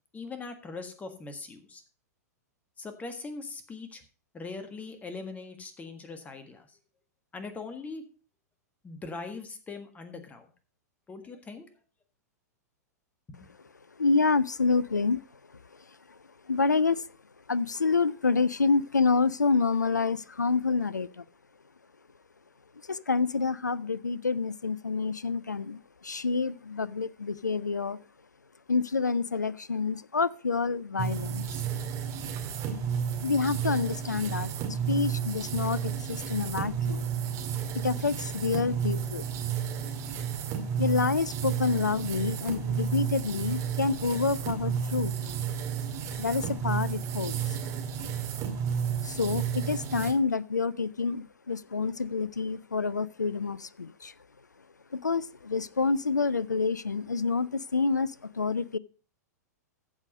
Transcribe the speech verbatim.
even at risk of misuse. Suppressing speech rarely eliminates dangerous ideas, and it only drives them underground. Don't you think? Yeah, absolutely. But I guess absolute protection can also normalize harmful narrative. Just consider how repeated misinformation can shape public behavior, influence elections, or fuel violence. We have to understand that speech does not exist in a vacuum. It affects real people. A lie spoken loudly and repeatedly can overpower truth. That is the part it holds. So it is time that we are taking responsibility for our freedom of speech. Because responsible regulation is not the same as authority.